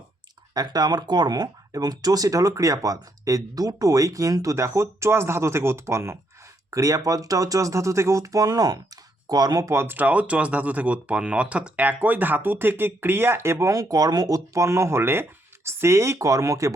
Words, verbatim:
একটা আমার কর্ম এবং চোষ এটা হলো ক্রিয়াপদ। এই দুটোই কিন্তু দেখো চস ধাতু থেকে উৎপন্ন। ক্রিয়াপদটাও চস ধাতু থেকে উৎপন্ন, কর্মপদটাও চস ধাতু থেকে উৎপন্ন। অর্থাৎ একই ধাতু থেকে ক্রিয়া এবং কর্ম উৎপন্ন হলে সেই কর্মকে